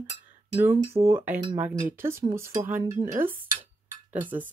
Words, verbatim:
nirgendwo ein Magnetismus vorhanden ist. Das ist